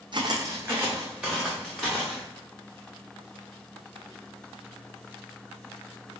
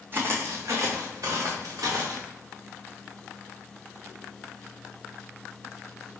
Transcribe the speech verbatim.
(no speech)